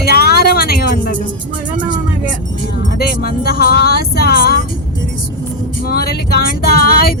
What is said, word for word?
ಯಾರ ಮನೆಗೆ ಬಂದಾಗ ಮಗನ ಮನೆಗೆ ಅದೇ ಮಂದಹಾಸ ಮೋರಲ್ಲಿ ಕಾಣ್ತಾ ಇತ್ತು.